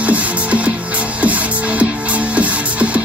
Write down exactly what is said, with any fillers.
(no speech)